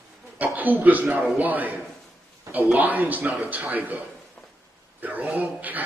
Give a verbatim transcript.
A cougar's not a lion. A lion's not a tiger. They're all cats.